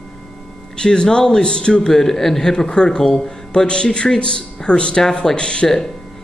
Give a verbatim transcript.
She is not only stupid and hypocritical, but she treats her staff like shit.